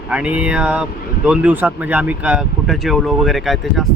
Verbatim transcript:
आणि दोन दिवसात म्हणजे आम्ही का कुठं जेवलो वगैरे काय ते जास्त